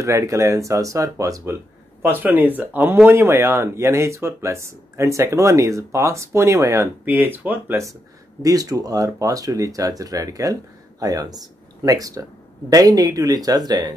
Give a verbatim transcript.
radical ions also are possible. First one is ammonium ion N H four plus and second one is phosphonium ion P H four plus. These two are positively charged radical ions. Next, di-negatively charged ions.